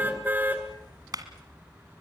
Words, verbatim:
(no speech)